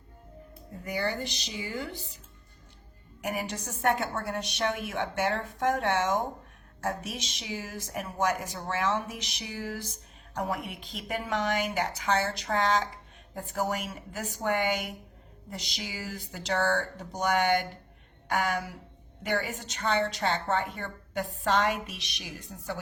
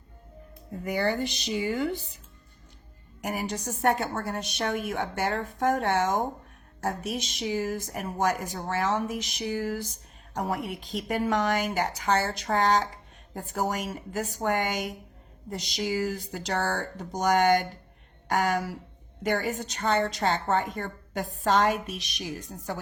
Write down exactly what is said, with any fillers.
There are the shoes. And in just a second, we're going to show you a better photo of these shoes and what is around these shoes. I want you to keep in mind that tire track that's going this way, the shoes, the dirt, the blood. Um, there is a tire track right here beside these shoes. And so